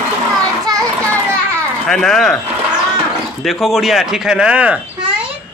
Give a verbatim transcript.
है ना? देखो गुड़िया ठीक है ना?